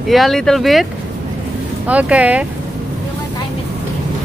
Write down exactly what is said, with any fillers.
Yeah, a little bit. Okay.